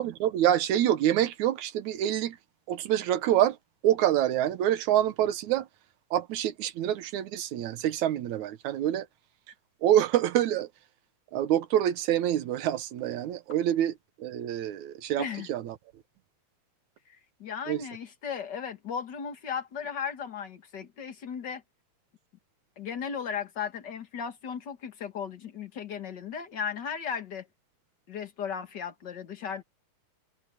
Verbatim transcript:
Tabii tabii. Ya şey yok, yemek yok. İşte bir elli otuz beş rakı var. O kadar yani. Böyle şu anın parasıyla altmış yetmiş bin lira düşünebilirsin yani. seksen bin lira belki. Hani böyle o öyle ya, doktor da hiç sevmeyiz böyle aslında yani. Öyle bir e, şey yaptı ki adam. Yani Neyse. işte evet, Bodrum'un fiyatları her zaman yüksekti. Şimdi genel olarak zaten enflasyon çok yüksek olduğu için ülke genelinde, yani her yerde restoran fiyatları, dışarıda